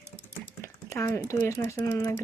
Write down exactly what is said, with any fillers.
Tam, tu jest następne nagrywanie.